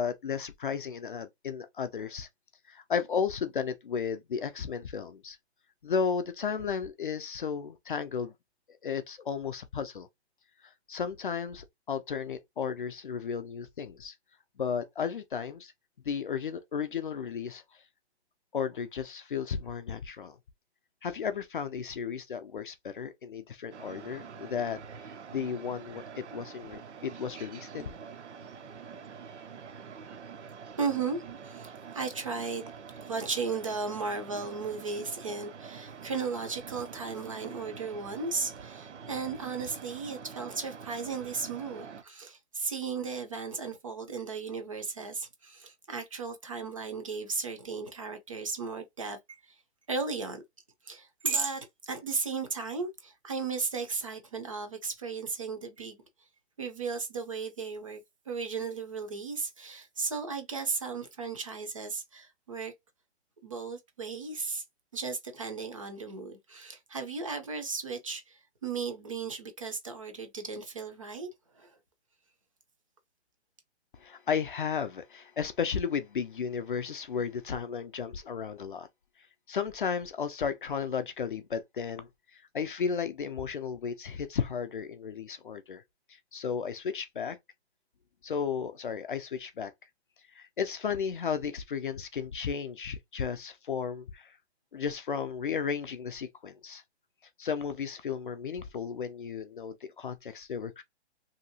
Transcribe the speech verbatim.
but less surprising in, oth- in others. I've also done it with the X-Men films, though the timeline is so tangled it's almost a puzzle. Sometimes alternate orders reveal new things, but other times the original original release order just feels more natural. Have you ever found a series that works better in a different order that the one wa- it was in it was released in? Mm-hmm. I tried watching the Marvel movies in chronological timeline order once, and honestly, it felt surprisingly smooth. Seeing the events unfold in the universe's actual timeline gave certain characters more depth early on. But at the same time, I miss the excitement of experiencing the big reveals the way they were originally released. So I guess some franchises work both ways, just depending on the mood. Have you ever switched mid binge because the order didn't feel right? I have, especially with big universes where the timeline jumps around a lot. Sometimes I'll start chronologically, but then I feel like the emotional weight hits harder in release order. So I switch back. So, sorry, I switch back. It's funny how the experience can change just form just from rearranging the sequence. Some movies feel more meaningful when you know the context they were